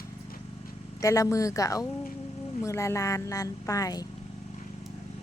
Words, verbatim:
แต่ละมือก็โอ้มือละล้านล้านปลาย